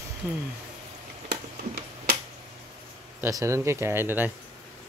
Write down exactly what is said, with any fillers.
Ta sẽ đến cái kệ này đây.